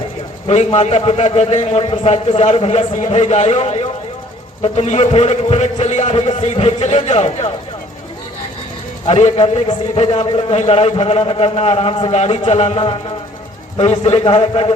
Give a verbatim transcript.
कोई माता पिता कहते हैं मोटरसाइकिल से यार भैया सीधे जाओ, तो तुम ये थोड़े थोड़े चले आ रहे सीधे चले जाओ। अरे ये कहते कि सीधे जाकर कहीं लड़ाई झगड़ा न करना, आराम से गाड़ी चलाना, तो इसलिए कहा जाता है